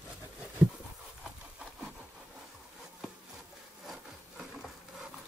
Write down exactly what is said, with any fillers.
(no speech)